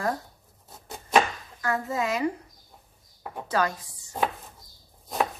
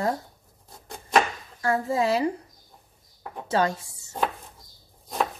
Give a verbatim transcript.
and then dice.